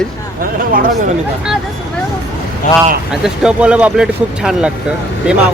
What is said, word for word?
आता स्टफ वाला पापलेट खूप छान लागतं ते माग